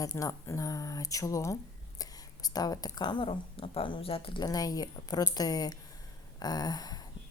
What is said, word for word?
на, на чоло, поставити камеру, напевно, взяти для неї проти, е,